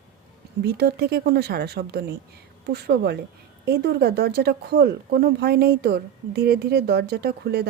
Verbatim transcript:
ভিতর থেকে কোনো সাড়া শব্দ নেই। পুষ্প বলে, এই দুর্গা, দরজাটা খোল, কোনো ভয় নেই তোর। ধীরে ধীরে দরজাটা খুলে